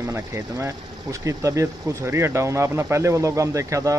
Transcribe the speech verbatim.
मैंने खेत में उसकी तबीयत कुछ हो रही है डाउन। आपने पहले वो लोग हम देखा था